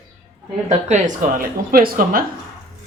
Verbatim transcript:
తక్కువ వేసుకోవాలి. ఉప్పు వేసుకోమ్మా.